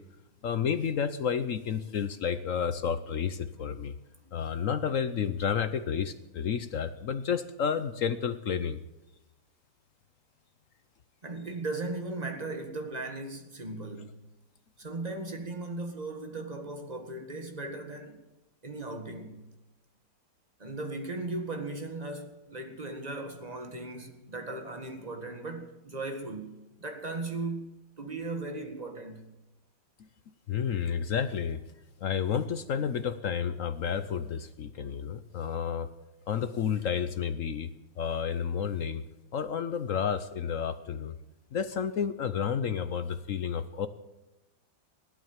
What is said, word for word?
Uh, maybe that's why weekend feels like a soft reset for me. Uh, not a very dramatic res- restart, but just a gentle cleaning. And it doesn't even matter if the plan is simple. Sometimes sitting on the floor with a cup of coffee tastes better than any outing. And the weekend give permission us like to enjoy small things that are unimportant but joyful. That turns you to be a very important. Hmm, exactly. I want to spend a bit of time uh, barefoot this weekend, you know, uh, on the cool tiles maybe uh, in the morning or on the grass in the afternoon. There's something uh, grounding about the feeling of